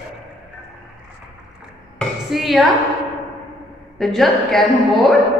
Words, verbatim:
See here, the jug can hold